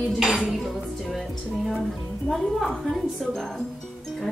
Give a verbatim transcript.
You do, let's do it. Tomato and honey. Why do you want honey so bad?